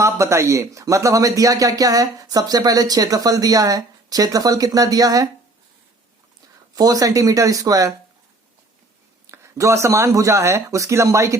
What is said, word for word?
आप बताइए। मतलब हमें दिया क्या क्या है, सबसे पहले क्षेत्रफल दिया है, क्षेत्रफल कितना दिया है, फोर सेंटीमीटर स्क्वायर। जो असमान भुजा है उसकी लंबाई कितनी